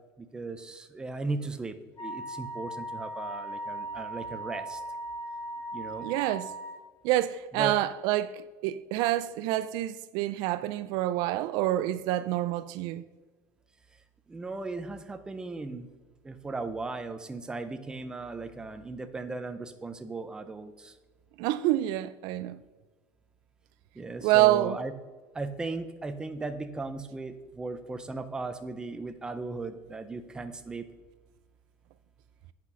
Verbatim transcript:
because yeah, I need to sleep. It's important to have a like a, a like a rest, you know. Yes, yes. But Uh, like, it has has this been happening for a while, or is that normal to you? no, it has happening uh, for a while since I became a, like an independent and responsible adult. No, yeah, I know. Yeah, so I Well, I think I think that becomes with for for some of us with the with adulthood that you can't sleep.